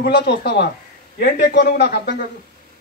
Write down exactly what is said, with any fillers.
గుళ్ళ చూస్తావా ఏంటి ఎక్కువ నువ్వు నాకు అర్థం కాదు